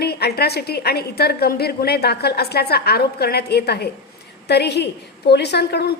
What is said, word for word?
Atrocity आणि इतर गंभीर गुन्हे दाखल असल्याचा आरोप करण्यात येत आहे. तरीही पोलिसांकडून